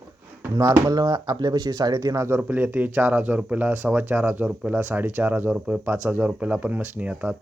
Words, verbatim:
Normal आपल्यापाशी साडेतीन हजार रुपयाला येते, चार हजार रुपयाला, सव्वा चार हजार रुपयाला, साडेचार हजार रुपये, पाच हजार रुपयाला पण मशनी येतात.